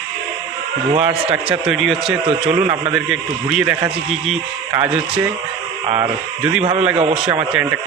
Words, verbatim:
গুহার স্ট্রাকচার তৈরি হচ্ছে। তো চলুন আপনাদেরকে একটু ঘুরিয়ে দেখাচ্ছি কি কি কাজ হচ্ছে। আর যদি ভালো লাগে অবশ্যই আমার চ্যানেলটা